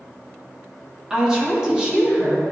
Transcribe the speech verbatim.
I tried to cheer her,